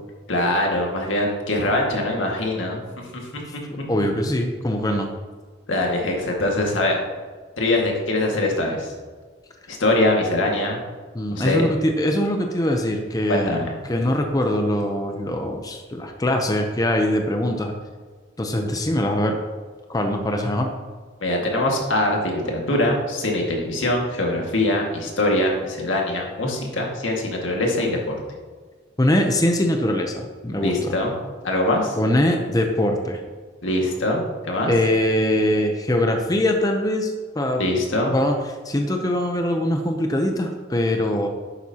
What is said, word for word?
Claro, más bien, que revancha, no imagino. Obvio que sí, como que no. Dale, Hexa. Entonces, a ver, trivias de qué quieres hacer esta vez. Historia, miscelánea, no Mm, Eso es lo que sé, te, eso es lo que te iba a decir, que, cuéntame. que no recuerdo lo- los, las clases que hay de preguntas. Entonces, decímelas a ver cuál nos parece mejor. Mira, tenemos arte y literatura, cine y televisión, geografía, historia, miscelánea, música, ciencia y naturaleza y deporte. Pone ciencia y naturaleza, me gusta. ¿Listo? ¿Algo más? Pone deporte. ¿Listo? ¿Qué más? Eh, geografía tal vez, pa- ¿Listo? va- siento que van a haber algunas complicaditas, pero